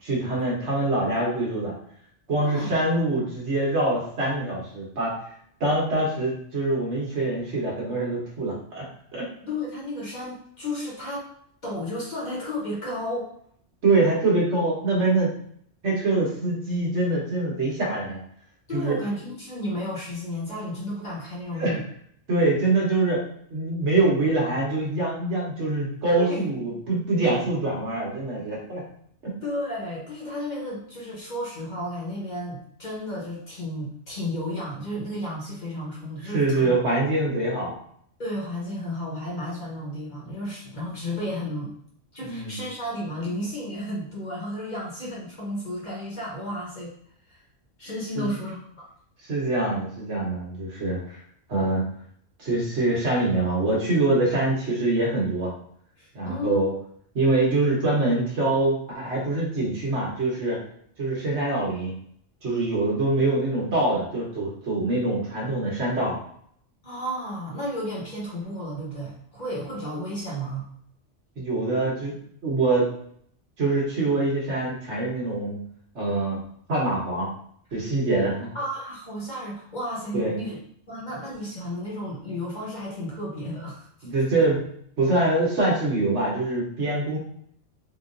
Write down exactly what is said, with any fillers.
去他们他们老家是贵州的，光是山路直接绕了三个小时，把当当时就是我们一群人去的，很多人都吐了。对，它那个山，就是它陡就算，它还特别高。对，还特别高，那边的开车的司机真的真的贼吓人，就对，我感是觉就是你没有十几年，家里真的不敢开那种路。对，真的就是嗯没有围栏，就央央就是高对速不不减速转弯儿真的是。对，但是他那边的，就是说实话，我感觉那边真的就是挺挺有氧，就是那个氧气非常充足，就是是是，环境贼好。对环境很好，我还蛮喜欢那种地方的，就是然后植被也很，就深嗯。山里嘛，灵性也很多，然后就是氧气很充足，感觉一下哇塞，身心都是舒畅。是这样的，是这样的，就是，呃，这是山里面嘛，我去过的山其实也很多，然嗯，后因为就是专门挑，还还不是景区嘛，就是就是深山老林，就是有的都没有那种道的，就是走走那种传统的山道，啊，那有点偏徒步了，对不对？会会比较危险吗？有的就我就是去过一些山，全是那种呃半蚂蟥，是吸血的，啊，好吓人！哇塞，你对。你哇，那那你喜欢的那种旅游方式还挺特别的。这这不算算是旅游吧，就是边工